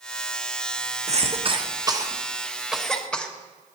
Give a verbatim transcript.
(no speech)